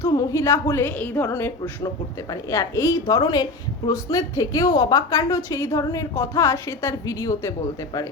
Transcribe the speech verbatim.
মহিলা হলে এই ধরনের প্রশ্ন করতে পারে। আর এই ধরনের প্রশ্নের থেকেও অবাক কাণ্ড হচ্ছে এই ধরনের কথা সে তার ভিডিওতে বলতে পারে।